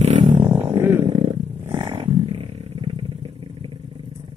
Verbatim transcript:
(no speech)